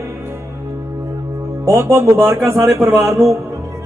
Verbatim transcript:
बहुत बहुत मुबारक सारे परिवार नूं।